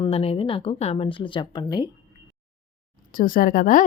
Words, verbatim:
ఉందనేది నాకు కామెంట్స్లో చెప్పండి. చూసారు కదా,